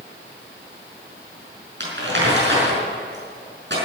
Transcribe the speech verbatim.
(no speech)